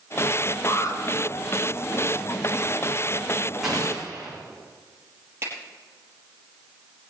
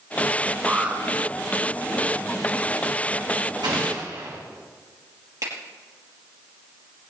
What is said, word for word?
(no speech)